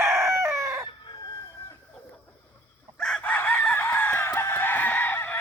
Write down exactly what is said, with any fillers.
(no speech)